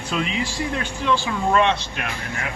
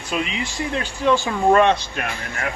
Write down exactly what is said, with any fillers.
So you see there's still some rust down in that